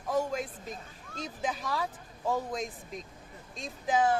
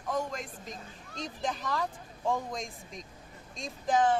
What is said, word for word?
always big. If the heart, always big. If the